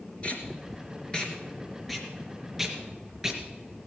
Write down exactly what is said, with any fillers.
(no speech)